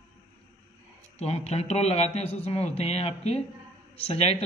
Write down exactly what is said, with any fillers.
तो हम front role लगाते हैं उस समय होते हैं आपके सजाइटल